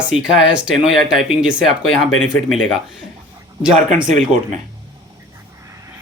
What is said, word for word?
सीखा है स्टेनो या टाइपिंग, जिससे आपको यहाँ बेनिफिट मिलेगा झारखंड सिविल कोर्ट में।